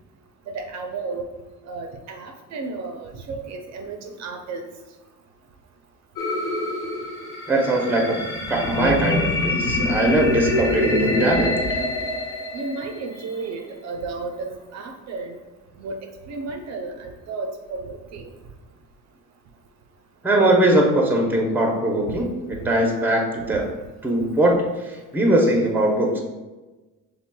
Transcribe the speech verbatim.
that award uh, they often uh, showcase emerging artists. That sounds like a, ki- my kind of place. I love discovering hidden talent. You might enjoy it. Uh, the artists often more experimental and thoughts provoking. I'm always up for something thought provoking. It ties back to the to what we were saying about books.